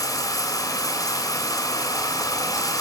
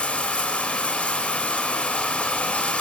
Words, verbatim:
(no speech)